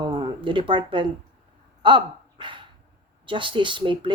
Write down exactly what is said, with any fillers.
Um, the Department of Justice may play